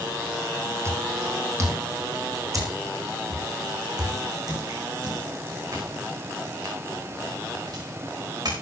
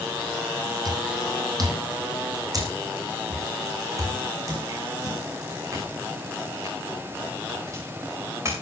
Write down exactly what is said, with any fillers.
(no speech)